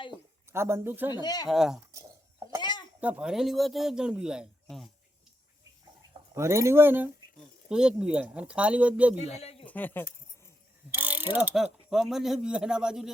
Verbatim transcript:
આ બંદૂક છે ને હા તો ભરેલી હોય તો એક જણ બીવાય હા ભરેલી હોય ને તો એક બીવાય અને ખાલી હોય બે બીવાય મને બીવાય ના બાજુ